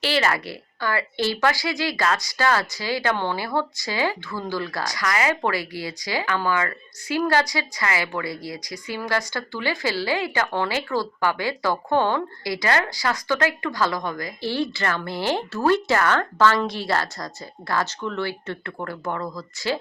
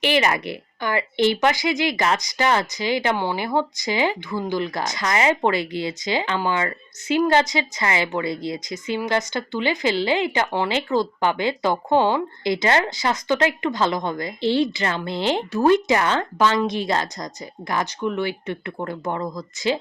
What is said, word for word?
এর আগে। আর এই পাশে যে গাছটা আছে এটা মনে হচ্ছে ধুন্দুল গাছ, ছায়ায় পড়ে গিয়েছে, আমার সিম গাছের ছায়ায় পড়ে গিয়েছে। সিম গাছটা তুলে ফেললে এটা অনেক রোদ পাবে, তখন এটার স্বাস্থ্যটা একটু ভালো হবে। এই ড্রামে দুইটা বাঙ্গি গাছ আছে, গাছগুলো একটু একটু করে বড় হচ্ছে।